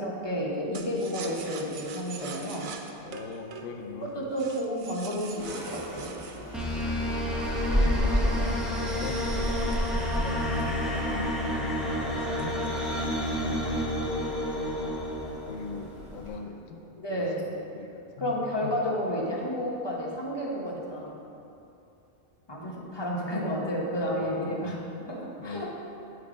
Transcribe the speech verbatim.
이게 이게 뭐가 되게 예상이잖아요. 어, 그러네요. 그것도 또 좋은 방법인 것 같아요. 네. 그럼 결과적으로 이제 한국까지 삼 개국가 됐잖아. 아주 바람직한 것 같아요. 그 다음에